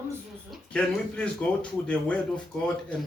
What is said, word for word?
Can we please go to the Word of God and